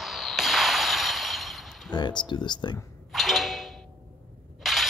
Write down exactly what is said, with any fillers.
Alright, let's do this thing.